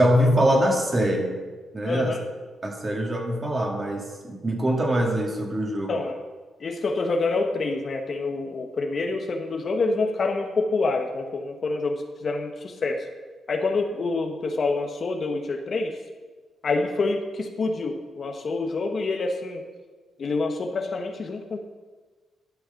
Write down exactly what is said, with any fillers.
Já ouvi falar da série, né? Aham. A série eu já ouvi falar, mas me conta mais aí sobre o jogo. Então, esse que eu tô jogando é o três, né? Tem o, o primeiro e o segundo jogo, eles não ficaram muito populares, não, fo- não foram jogos que fizeram muito sucesso. Aí quando o, o pessoal lançou The Witcher três, aí foi que explodiu. Lançou o jogo e ele assim, ele lançou praticamente junto com